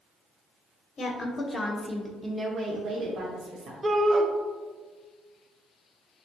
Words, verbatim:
Yet Uncle John seemed in no way elated by this reception.